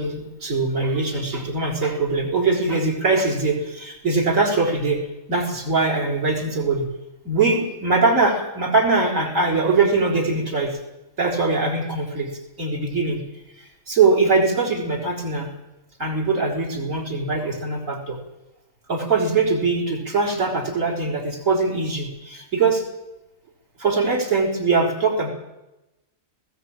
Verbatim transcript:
to my relationship to come and solve problem. Obviously, there's a crisis there, there's a catastrophe there. That is why I am inviting somebody. We, my partner, my partner and I, we are obviously not getting it right. That's why we are having conflict in the beginning. So if I discuss it with my partner and we both agree to want to invite external factor, of course, it's going to be to trash that particular thing that is causing issue because for some extent we have talked about